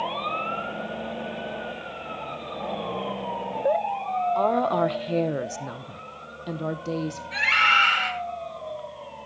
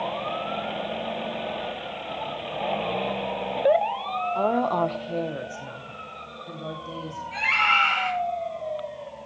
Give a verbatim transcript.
Are our hairs numbered and our days